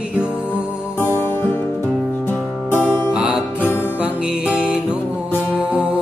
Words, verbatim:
iyo, aking Panginoon.